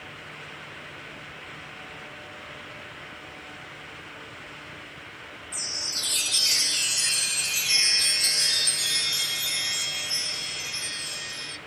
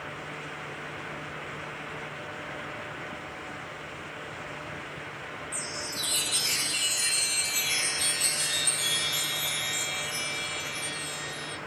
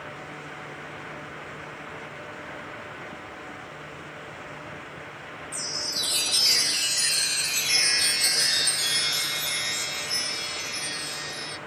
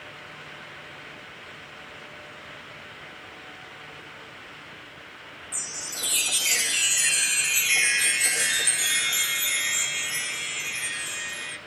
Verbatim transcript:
(no speech)